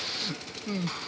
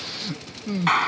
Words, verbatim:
Mm.